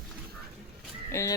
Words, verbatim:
Önüne